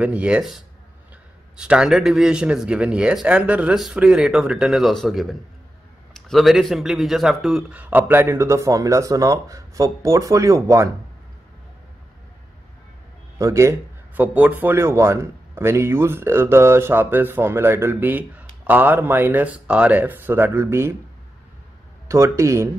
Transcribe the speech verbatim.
given yes, standard deviation is given yes, and the risk-free rate of return is also given. So very simply we just have to apply it into the formula. So now for portfolio one, okay, for portfolio one, when you use uh, the Sharpe's formula, it will be R minus R F, so that will be thirteen